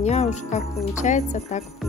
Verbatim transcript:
У меня уже как получается, так получается.